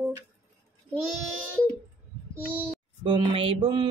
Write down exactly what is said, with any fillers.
బొమ్మై బొమ్మ